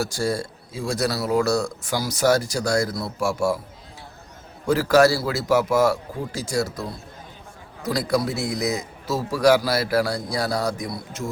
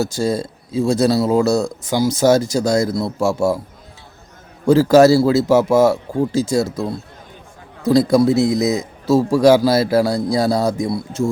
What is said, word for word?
വെച്ച് യുവജനങ്ങളോട് സംസാരിച്ചതായിരുന്നു പാപ്പ. ഒരു കാര്യം കൂടി പാപ്പ കൂട്ടിച്ചേർത്തു. തുണിക്കമ്പനിയിലെ തൂപ്പുകാരനായിട്ടാണ് ഞാൻ ആദ്യം ജോലി